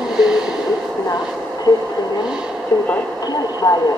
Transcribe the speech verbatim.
Nach Tilsingen in Waldkirchhalle.